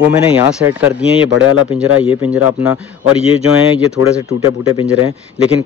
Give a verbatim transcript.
वो मैंने यहाँ सेट कर दिए हैं। ये बड़े वाला पिंजरा, ये पिंजरा अपना, और ये जो है ये थोड़े से टूटे फूटे पिंजरे हैं, लेकिन